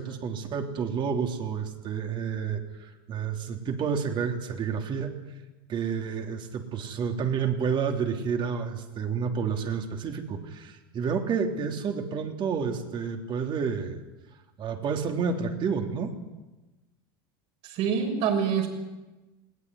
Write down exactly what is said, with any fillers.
estos conceptos, logos o este, eh, este tipo de serigrafía que este, pues, también pueda dirigir a este, una población específica. Y veo que, que eso de pronto este, puede, uh, puede ser muy atractivo, ¿no? Sí, también